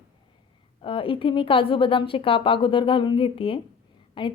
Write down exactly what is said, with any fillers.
इथे मी काजू बदामचे काप अगोदर घालून घेते आहे आणि